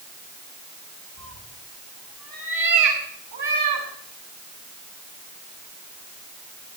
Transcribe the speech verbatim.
(no speech)